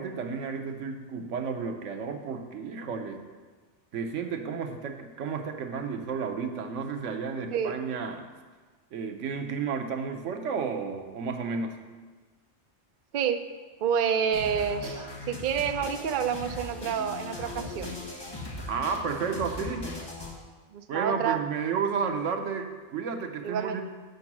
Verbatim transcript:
También ahorita estoy ocupando bloqueador porque, híjole, se siente cómo, se está, cómo está quemando el sol ahorita. No sé si allá en Sí. España eh, tiene un clima ahorita muy fuerte o, o más o menos. Sí, pues si quieres, Mauricio, lo hablamos en otro, en otra ocasión. Ah, perfecto, sí. Hasta Bueno, pues otra. me dio gusto saludarte. Cuídate, que estés muy Igualmente. bien.